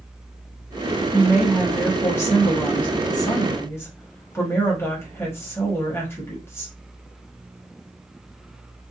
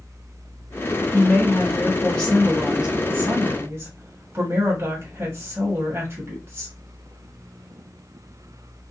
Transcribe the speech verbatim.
You may have therefore symbolized the sun rays, for Merodach had solar attributes.